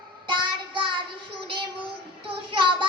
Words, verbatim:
তার গান শুনে মুগ্ধ সবাই।